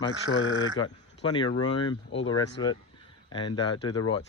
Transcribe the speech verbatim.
make sure that they've got plenty of room, all the rest of it, and uh, do the right